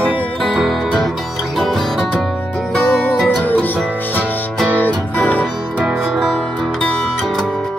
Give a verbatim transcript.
(no speech)